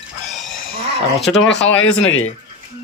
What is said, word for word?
আমার ছোট মার খাওয়া হয়ে গেছে নাকি?